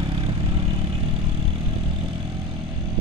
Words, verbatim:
(no speech)